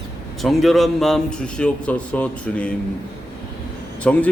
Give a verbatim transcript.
정결한 마음 주시옵소서. 주님, 정직